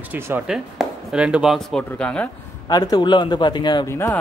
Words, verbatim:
Sixty short ரெண்டு box போட்டிருக்காங்க. அடுத்து உள்ளே வந்து பார்த்திங்க அப்படின்னா